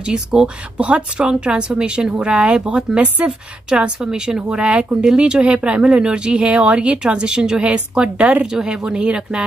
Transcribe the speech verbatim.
जिसको बहुत strong transformation हो रहा है, बहुत मैसिव ट्रांसफॉर्मेशन हो रहा है। कुंडली जो है प्राइमल एनर्जी है और ये ट्रांजिशन जो है इसका डर जो है वो नहीं रखना है।